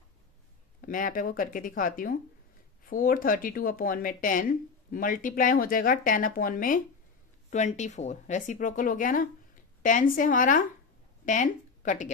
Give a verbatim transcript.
मैं यहाँ पे आपको करके दिखाती हूँ। फोर थर्टी टू अपॉन में टेन मल्टीप्लाई हो जाएगा टेन अपॉन में ट्वेंटी फोर, रेसिप्रोकल हो गया ना। टेन से हमारा टेन कट गया।